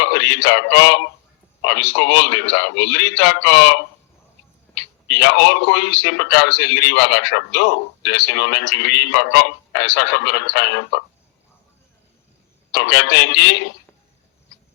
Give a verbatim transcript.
रीता क, अब इसको बोल देता, बोल रीता क, या और कोई इसी प्रकार से ली वाला शब्द, जैसे इन्होंने ली प ऐसा शब्द रखा है यहाँ पर, तो कहते हैं कि